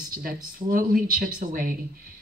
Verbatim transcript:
that slowly chips away